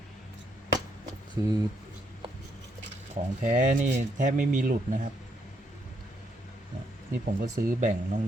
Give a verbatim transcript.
คือของแท้นี่แทบไม่มีหลุดนะครับนี่ผมก็ซื้อแบ่งน้